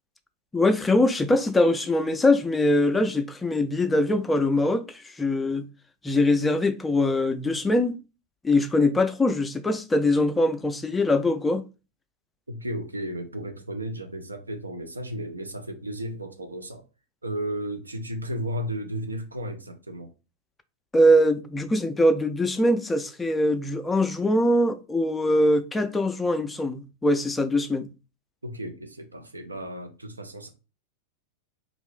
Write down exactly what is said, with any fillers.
Ouais, frérot, je sais pas si t'as reçu mon message, mais euh, là, j'ai pris mes billets d'avion pour aller au Maroc. Je, j'ai réservé pour euh, deux semaines et je connais pas trop. Je sais pas si t'as des endroits à me conseiller là-bas ou quoi. Ok, ok. euh, Pour être honnête, j'avais zappé ton message, mais, mais ça fait plaisir d'entendre ça. Euh, tu, tu prévois de, de venir quand exactement? Euh, du coup, c'est une période de deux semaines. Ça serait euh, du un juin au euh, quatorze juin, il me semble. Ouais, c'est ça, deux semaines. Ok, ok, c'est parfait. Bah, de toute façon,